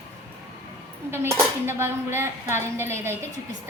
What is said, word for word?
ఇంకా మీకు కింద భాగం కూడా రాలిందా లేదా అయితే చూపిస్తా.